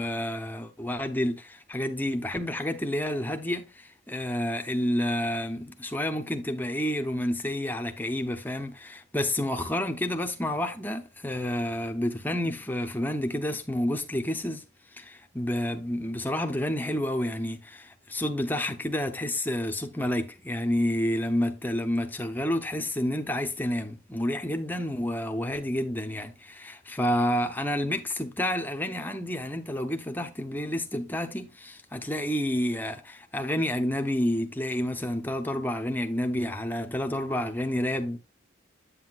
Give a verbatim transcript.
وادي الحاجات دي. بحب الحاجات اللي هي الهاديه، آه، ال- آه، شويه ممكن تبقى ايه رومانسيه على كئيبه، فاهم؟ بس مؤخرا كده بسمع واحده آه، بتغني في في باند كده اسمه جوستلي كيسز. ب- بصراحة بتغني حلو أوي يعني. الصوت بتاعها كده هتحس صوت ملايكة يعني، لما ت... لما تشغله تحس إن أنت عايز تنام، مريح جدا و- وهادي جدا يعني. فأنا الميكس بتاع الأغاني عندي يعني، أنت لو جيت فتحت البلاي ليست بتاعتي هتلاقي آه، أغاني أجنبي، تلاقي مثلا تلات أربع أغاني أجنبي على تلات أربع أغاني راب.